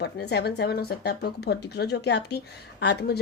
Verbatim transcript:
partner seven seven हो सकता है आप लोग को बहुत दिख रहा हो, जो कि आपकी आत्म